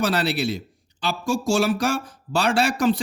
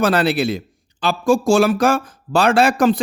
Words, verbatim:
बनाने के लिए आपको कॉलम का बार डाया कम से